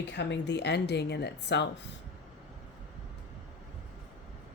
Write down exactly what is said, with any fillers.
becoming the ending in itself.